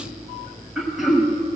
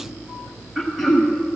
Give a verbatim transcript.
(no speech)